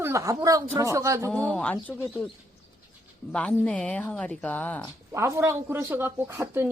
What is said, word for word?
와보라고 그러셔가지고. 어, 안쪽에도 많네, 항아리가. 와보라고 그러셔갖고 갔더니